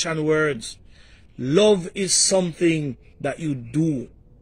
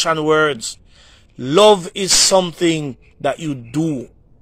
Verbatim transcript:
words. Love is something that you do.